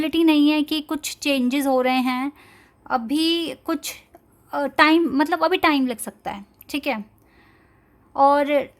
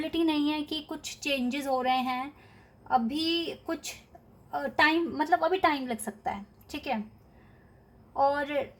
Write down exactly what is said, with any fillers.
नहीं है कि कुछ चेंजेस हो रहे हैं, अभी कुछ टाइम मतलब अभी टाइम लग सकता है, ठीक है। और